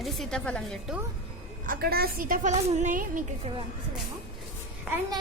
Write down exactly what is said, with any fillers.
అది సీతాఫలం చెట్టు. అక్కడ సీతాఫలాలు ఉన్నాయి, మీకు ఇక్కడ కనిపిస్తుందేమో. అండ్